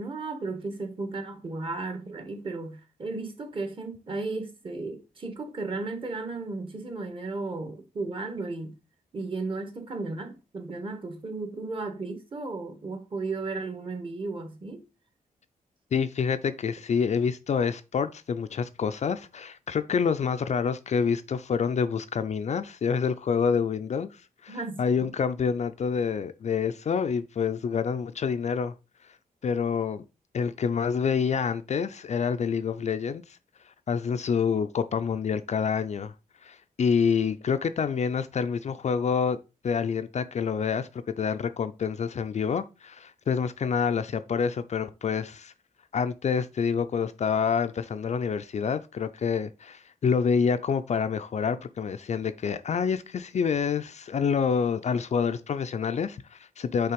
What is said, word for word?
No, pero que se juntan a jugar por ahí, pero he visto que hay gente, hay este, chicos que realmente ganan muchísimo dinero jugando y, y yendo a estos campeonatos. campeonatos. ¿Tú, tú lo has visto o, o has podido ver alguno en vivo así? Sí, fíjate que sí, he visto esports de muchas cosas. Creo que los más raros que he visto fueron de Buscaminas, ya ves el juego de Windows. Hay un campeonato de, de eso y pues ganan mucho dinero. Pero el que más veía antes era el de League of Legends. Hacen su Copa Mundial cada año. Y creo que también hasta el mismo juego te alienta a que lo veas porque te dan recompensas en vivo. Entonces más que nada lo hacía por eso, pero pues antes, te digo, cuando estaba empezando la universidad, creo que lo veía como para mejorar porque me decían de que, ay, es que si ves a los, a los jugadores profesionales, se te van